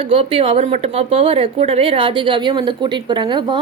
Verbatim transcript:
கோபியும் அவர் மட்டுமா போவார், கூடவே ராதிகாவையும் வந்து கூட்டிட்டு போறாங்க. வா